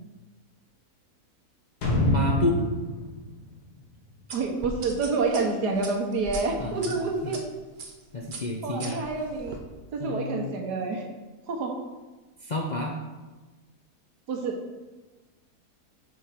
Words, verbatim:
抹布。哎，不是，这是我一开始想的东西耶，不是不是。那是接近啊。还有你，这是我一开始想的嘞。扫把。不是。